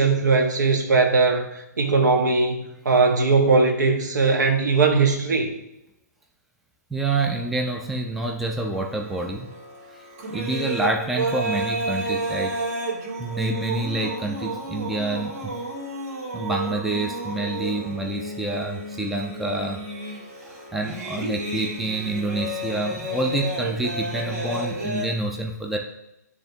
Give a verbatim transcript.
influences weather, economy, uh, geopolitics, uh, and even history. Yeah, Indian Ocean is not just a water body. It is a lifeline for many countries like ma- many like countries India, Bangladesh, Maldives, Malaysia, Sri Lanka, and uh, like Philippines, Indonesia. All these countries depend upon Indian Ocean for that